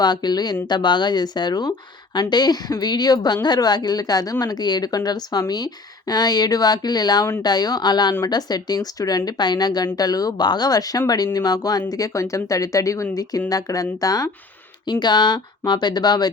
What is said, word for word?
వాకిళ్ళు ఎంత బాగా చేశారు అంటే వీడియో బంగారు వాకిళ్ళు కాదు, మనకి ఏడుకొండల స్వామి ఏడు వాకిళ్ళు ఎలా ఉంటాయో అలా అనమాట సెట్టింగ్స్ చూడండి. పైన గంటలు, బాగా వర్షం పడింది మాకు, అందుకే కొంచెం తడి తడిగా ఉంది కింద అక్కడంతా. ఇంకా మా పెద్ద బాబు